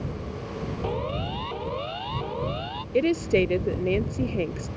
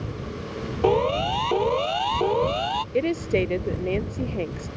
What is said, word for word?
It is stated that Nancy Hanks